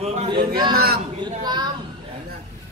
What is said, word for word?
Việt Nam. Việt Nam.